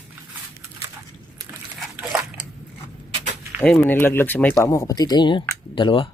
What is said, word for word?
Ayun, manilaglag sa may paa mo, kapatid. Ayun yan. Dalawa.